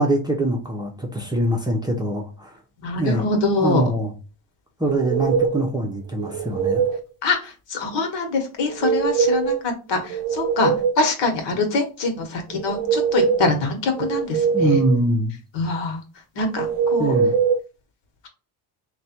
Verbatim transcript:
までいけるのかはちょっと知りませんけど、ええ、なるほあど。の、それで南極の方に行けますよね。あ、そうなんですか。え、それは知らなかった。そうか。確かにアルゼンチンの先のちょっと行ったら南極なんですうね。ん。うわーなんかこう、ええ、